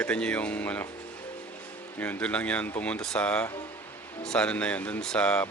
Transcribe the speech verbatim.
Kita nyo yung ano, yun, doon lang yan pumunta sa sa ano na yan, doon sa